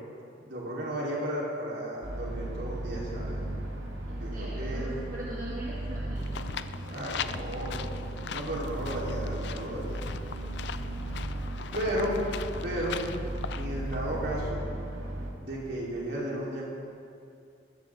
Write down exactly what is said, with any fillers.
Yo creo que no daría para, para dormir todo un día, ¿sabes? Yo creo Sí, pero, que. pero tú dormir extra. Ah, no. No, pero no lo haría, no lo haría. Pero, pero, en el dado caso de que yo llegue a tener un día